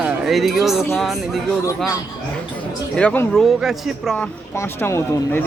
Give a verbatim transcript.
এইদিকেও দোকান, এদিকেও দোকান, এরকম রো গেছে পাঁচটা মতন।